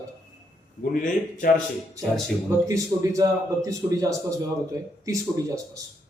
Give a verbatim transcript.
गुणिले चारशे चारशे बत्तीस कोटीचा बत्तीस कोटीच्या आसपास व्यवहार होतोय, तीस कोटीच्या आसपास.